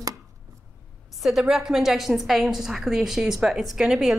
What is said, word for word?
So the recommendations aim to tackle the issues, but it's going to be a